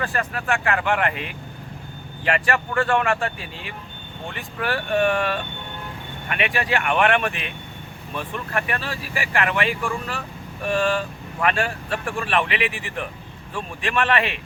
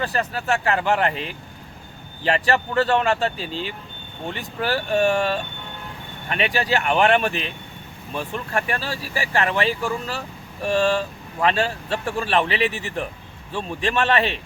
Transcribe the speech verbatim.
प्रशासनाचा कारभार आहे। याच्या पुढे जाऊन आता त्यांनी पोलीस प्र ठाण्याच्या जे आवारामध्ये महसूल खात्यानं जी काही कारवाई करून वाहनं जप्त करून लावलेली आहे तिथं जो मुद्देमाल आहे